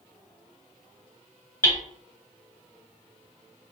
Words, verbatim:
(no speech)